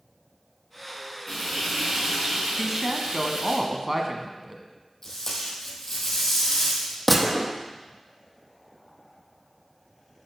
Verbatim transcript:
His chat's going off if I can help it.